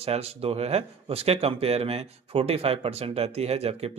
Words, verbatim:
sales जो है उसके कंपेयर में पैंतालीस परसेंट रहती है, जबकि